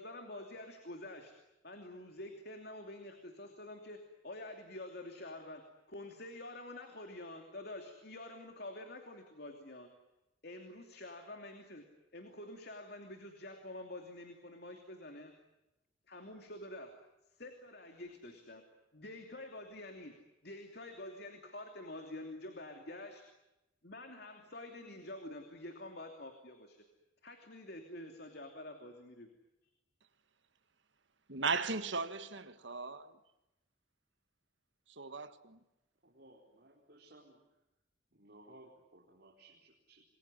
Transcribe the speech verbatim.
دارم بازی ازش گذشت. من روز یک ترنمو به این اختصاص دادم که آیا علی بیازار شهروند کنسه یارمو نخوریان داداش، این یارمون رو کاور نکنی تو بازیان. امروز شهروند من میتونه امروز کدوم شهروندی به جز جف با من بازی نمیکنه مایک بزنه؟ تموم شد و رفت. سه تا رای یک داشتم. دیتای بازی یعنی دیتای بازی یعنی کارت مازیار اینجا برگشت. من همساید نینجا بودم، تو یکان باید مافیا باشه. تک میدید احسان جعفر بازی میره. متین چالش نمیخواد صحبت کن. آقا من داشتم نهار می‌خوردم افشین شد چیزی